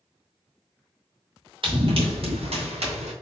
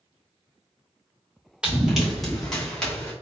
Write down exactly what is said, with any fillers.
(no speech)